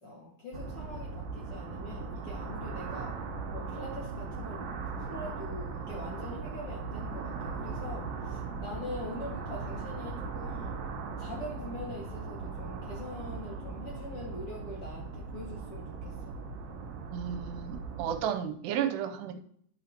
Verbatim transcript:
어 계속 상황이 바뀌지 않으면 이게 아무리 내가 뭐 필라테스 같은 걸 풀어도 이게 완전히 해결이 안 되는 것 같아. 그래서 나는 오늘부터 당신이 조금 작은 부면에 있어서도 좀 개선을 좀 해주는 노력을 나한테 보여줬으면 좋겠어. 음. 어떤 예를 들어 한번